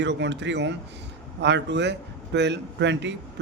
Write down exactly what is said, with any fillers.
zero point three ohm, are to है twelve twenty